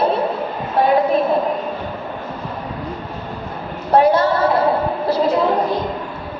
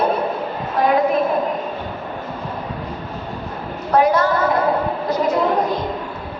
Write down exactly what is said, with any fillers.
परिणाम है कुछ विचारों की